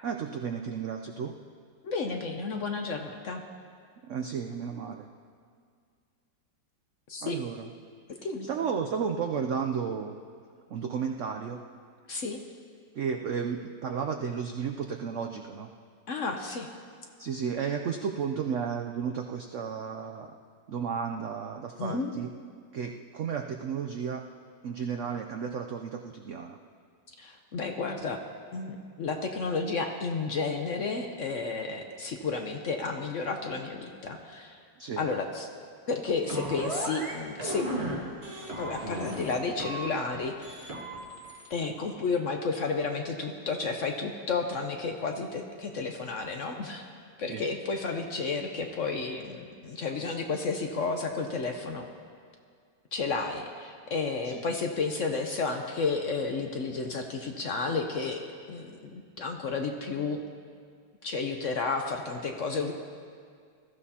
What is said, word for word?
Ah, tutto bene, ti ringrazio. Tu? Bene, bene, una buona giornata. Eh sì, meno male. Sì, Allora, dimmi. stavo, stavo un po' guardando un documentario Sì? che ehm, parlava dello sviluppo tecnologico, no? Ah, sì. Sì, sì, e a questo punto mi è venuta questa domanda da Mhm. farti, che come la tecnologia in generale ha cambiato la tua vita quotidiana. Beh, guarda, mh, la tecnologia in genere eh, sicuramente ha migliorato la mia vita. Sì, Allora, s- perché se pensi, mh, se, vabbè, a parte al di là dei cellulari, eh, con cui ormai puoi fare veramente tutto, cioè fai tutto tranne che quasi te- che telefonare, no? Perché sì, puoi fare ricerche, poi cioè, hai bisogno di qualsiasi cosa col telefono ce l'hai. E poi se sì, pensi adesso anche eh, l'intelligenza artificiale che mh, ancora di più ci aiuterà a fare tante cose